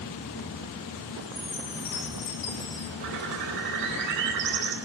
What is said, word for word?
(no speech)